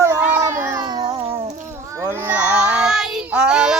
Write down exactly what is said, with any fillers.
Salamu alaikum.